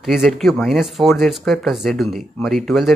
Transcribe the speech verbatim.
Three జెడ్కి minus four Z square plus Z ఉంది. మరి twelve